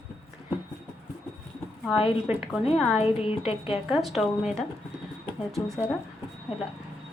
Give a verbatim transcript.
oil పెట్టుకొని oil heat ఎక్కాక stove మీద చూసారా ఇలా